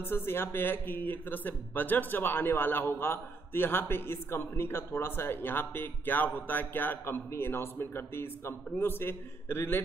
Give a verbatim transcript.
यहाँ पे है कि एक तरह से बजट जब आने वाला होगा तो यहाँ पे इस कंपनी का थोड़ा सा यहाँ पे क्या होता है, क्या कंपनी अनाउंसमेंट करती है, इस कंपनियों से रिलेटेड